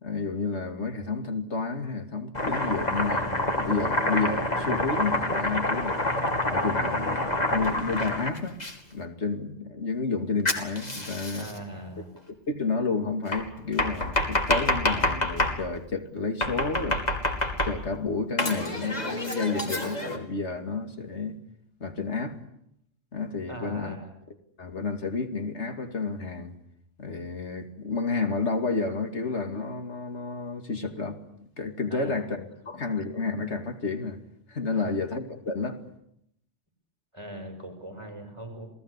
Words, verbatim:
À, ví dụ như là với hệ thống thanh toán, hệ thống tín dụng này, bây giờ bây giờ xu hướng là dùng mobile app á, làm trên những ứng dụng trên điện thoại á, người ta À. trực tiếp trên đó luôn, không phải kiểu là tới ngân hàng rồi chờ chật lấy số rồi chờ cả buổi cả ngày nó mới giao dịch được. Bây giờ nó sẽ làm trên app. Đó, thì bên anh À. à, bên anh sẽ viết những cái app đó cho ngân hàng. Thì ngân hàng mà đâu bao giờ nó kiểu là nó nó nó suy sụp đâu. Cái kinh tế đang À. càng khó khăn thì ngân hàng nó càng phát triển rồi. Nên là giờ thấy ổn định lắm. À, cũng cũng hay ha. Không